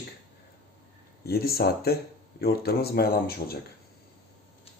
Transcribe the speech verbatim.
yedi saatte yoğurtlarımız mayalanmış olacak.